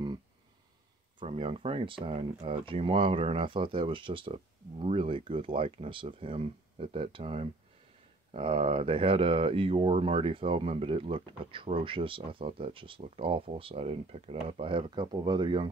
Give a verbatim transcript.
from Young Frankenstein, uh, Gene Wilder, and I thought that was just a really good likeness of him at that time. Uh, they had uh, Igor Marty Feldman, but it looked atrocious. I thought that just looked awful, so I didn't pick it up. I have a couple of other Young